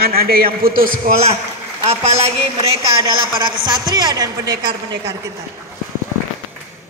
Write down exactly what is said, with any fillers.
Ada yang putus sekolah, apalagi mereka adalah para kesatria dan pendekar-pendekar kita.